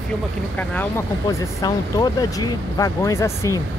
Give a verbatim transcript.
Filmo aqui no canal uma composição toda de vagões assim.